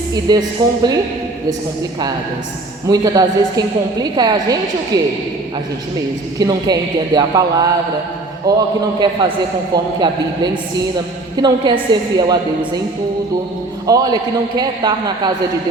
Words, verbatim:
e descompli, descomplicadas. Muitas das vezes quem complica é a gente o quê? A gente mesmo, que não quer entender a palavra, ou que não quer fazer conforme que a Bíblia ensina, que não quer ser fiel a Deus em tudo, olha, que não quer estar na casa de Deus